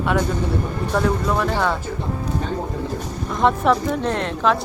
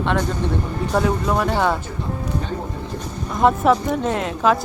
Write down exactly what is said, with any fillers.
আরেকজনকে দেখুন বিকালে উঠলো মানে হ্যাঁ হাত সাবধানে, কাছে